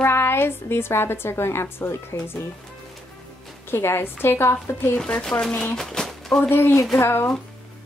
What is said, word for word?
Rise, these rabbits are going absolutely crazy. Okay guys, take off the paper for me. Oh, there you go.